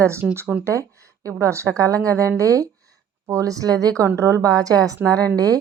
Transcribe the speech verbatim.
దర్శించుకుంటే ఇప్పుడు వర్షాకాలం కదండి పోలీసులు అది కంట్రోల్ బాగా చేస్తున్నారండి.